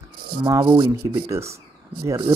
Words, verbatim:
MAVO inhibitors. They are